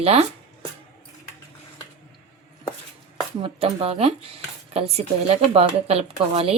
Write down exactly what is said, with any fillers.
ఇలా మొత్తం బాగా కలిసిపోయేలాగా బాగా కలుపుకోవాలి.